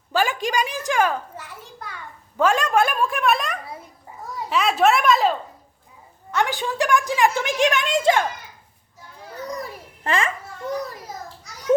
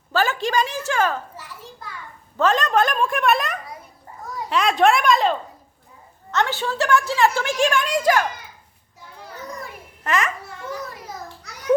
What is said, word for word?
বলো কি বানিয়েছো? বলো বলো মুখে বলো। হ্যাঁ জোরে বলো, আমি শুনতে পাচ্ছি না। তুমি কি বানিয়েছো? হ্যাঁ